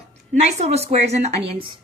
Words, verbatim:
nice little squares in the onions.